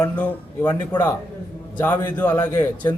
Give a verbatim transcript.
ఇవన్నీ కూడా జావేదు అలాగే చంద్ర